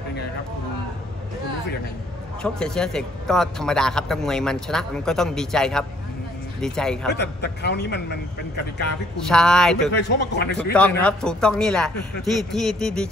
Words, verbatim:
เป็นไงครับคุณคุณรู้สึกยังไงชกเสียชนะเสร็จก็ธรรมดาครับแต่มวยมันชนะมันก็ต้องดีใจครับดีใจครับแต่แต่คราวนี้มันมันเป็นกติกาที่คุณใช่ไม่เคยชกมาก่อนในชีวิตเลยนะถูกต้องครับถูกต้องนี่แหละที่ที่ที่ดี